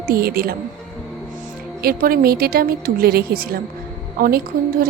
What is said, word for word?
দিয়ে দিলাম। এরপরে মেটেটা আমি তুলে রেখেছিলাম। অনেকক্ষণ ধরে